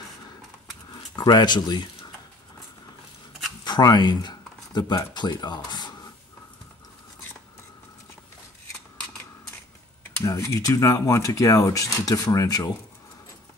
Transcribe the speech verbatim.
gradually prying the back plate off. Now, you do not want to gouge the differential